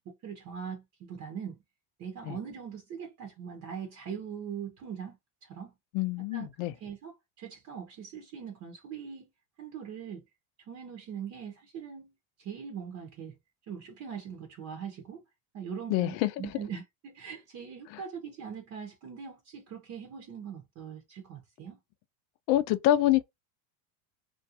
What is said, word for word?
목표를 정하기보다는 '내가 네. 어느 정도 쓰겠다.' 정말 나의 자유 통장처럼 약간 음 네. 그렇게 해서 죄책감 없이 쓸 수 있는 그런 소비 한도를 정해 놓으시는 게 사실은 제일 뭔가 이렇게 좀 쇼핑하시는 거 좋아하시고 아 요런 네. 분한테는 제일 효과적이지 않을까 싶은데 혹시 그렇게 해 보시는 건 어떠실 것 같으세요? 어 듣다 보니